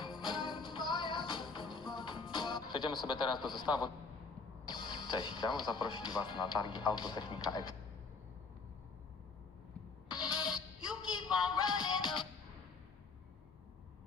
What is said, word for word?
Przejdziemy sobie teraz do zestawu. Cześć, chciałbym zaprosić Was na targi Autotechnika Expo.